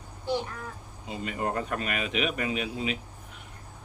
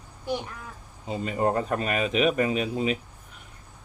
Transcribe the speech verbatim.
ไม่ออกโอ้ไม่ออกก็ทำไงเราเถอะไปโรงเรียนพรุ่งนี้